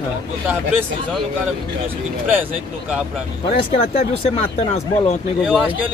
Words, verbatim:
Eu tava precisando, o cara me trouxe aqui de presente no carro pra mim. Parece que ela até viu você matando as bolas ontem, né, Gogó? Eu acho que ele